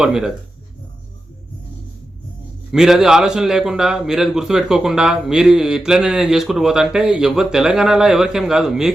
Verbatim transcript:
మీరు అది మీరు అది ఆలోచన లేకుండా మీరు అది గుర్తుపెట్టుకోకుండా మీరు ఇట్లనే నేను చేసుకుంటూ పోతా అంటే ఎవరు తెలంగాణలో ఎవరికేం కాదు. మీకు